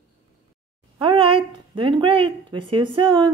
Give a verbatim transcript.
Alright, doing great. We'll see you soon.